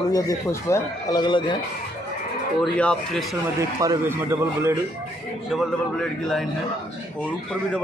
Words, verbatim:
ये देखो इस पर अलग अलग हैं। और ये आप थ्रेशर में देख पा रहे हो, इसमें double blade double double blade की लाइन है और ऊपर भी डबल